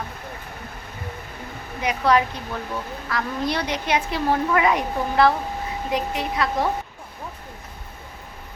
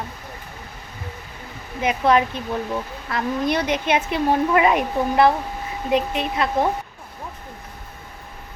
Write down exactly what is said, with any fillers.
দেখো আর কি বলবো, আমিও দেখে আজকে মন ভরাই, তোমরাও দেখতেই থাকো।